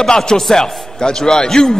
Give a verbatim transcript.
about yourself. That's right. You